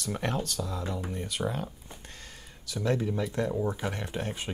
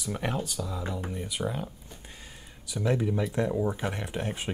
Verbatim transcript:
some outside on this, right? So maybe to make that work, I'd have to actually